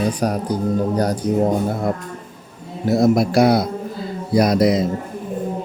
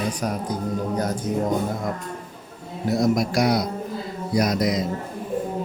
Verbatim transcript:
เนื้อซาตินนมยาจีวรนะครับเนื้ออัมปาก้ายาแดง